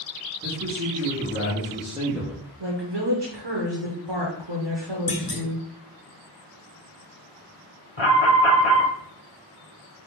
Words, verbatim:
This procedure with the rabbits was singular. Like village curs that bark when their fellows do.